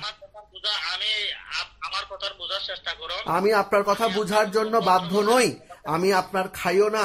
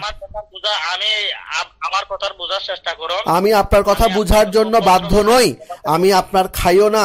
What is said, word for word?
আমি আপনার কথা বুঝার জন্য বাধ্য নই, আমি আপনার খাইও না।